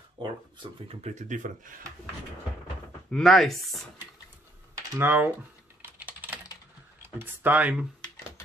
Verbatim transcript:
or something completely different. Nice. Now it's time